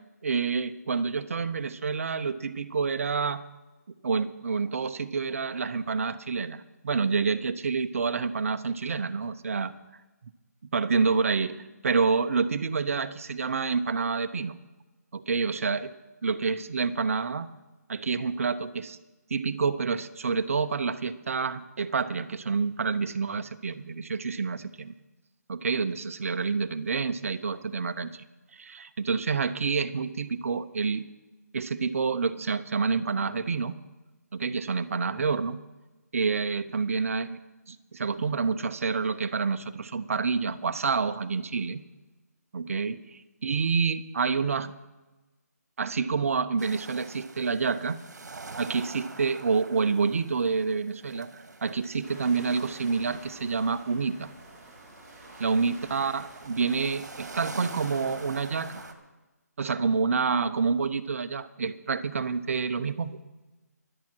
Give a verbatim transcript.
Eh, cuando yo estaba en Venezuela, lo típico era, o en, o en todo sitio, era las empanadas chilenas. Bueno, llegué aquí a Chile y todas las empanadas son chilenas, ¿no? O sea, partiendo por ahí. Pero lo típico allá aquí se llama empanada de pino, ¿ok? O sea, lo que es la empanada, aquí es un plato que es típico, pero es sobre todo para las fiestas eh, patrias, que son para el diecinueve de septiembre, dieciocho y diecinueve de septiembre, ¿ok? Donde se celebra la independencia y todo este tema acá en Chile. Entonces aquí es muy típico el, ese tipo, lo, se, se llaman empanadas de pino, ¿ok? Que son empanadas de horno. Eh, también hay, se acostumbra mucho a hacer lo que para nosotros son parrillas o asados aquí en Chile, ¿ok? Y hay unas, así como en Venezuela existe la yaca, aquí existe, o, o el bollito de, de Venezuela, aquí existe también algo similar que se llama humita. La humita viene, es tal cual como una yaca, o sea, como, una, como un bollito de allá, es prácticamente lo mismo,